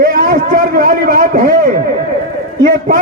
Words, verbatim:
ये आश्चर्य वाली बात है। ये